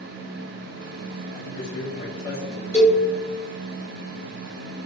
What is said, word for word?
My presence.